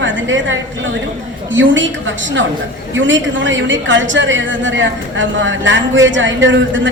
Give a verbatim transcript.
അതിൻ്റെതായിട്ടുള്ള ഒരു unique ഭക്ഷണമുണ്ട്. Unique എന്ന് പറഞ്ഞാൽ യുണീക്ക് കൾച്ചർ എന്താ പറയുക, ലാംഗ്വേജ്, അതിൻ്റെ ഒരു ഇതെന്ന്